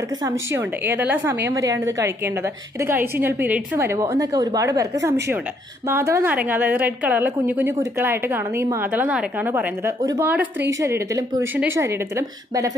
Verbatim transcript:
അവർക്ക് സംശയമുണ്ട്. ഏതെല്ലാം സമയം വരെയാണ് ഇത് കഴിക്കേണ്ടത്, ഇത് കഴിച്ചു കഴിഞ്ഞാൽ പീരീഡ്സ് വരുമോ എന്നൊക്കെ ഒരുപാട് പേർക്ക് സംശയമുണ്ട്. മാതള നാരങ്ങ, അതായത് റെഡ് കളറിൽ കുഞ്ഞു കുഞ്ഞു കുരുക്കളായിട്ട് കാണുന്ന ഈ മാതള നാരങ്ങ എന്ന് പറയുന്നത് ഒരുപാട് സ്ത്രീ ശരീരത്തിലും പുരുഷന്റെ ശരീരത്തിലും ബെനഫിറ്റ്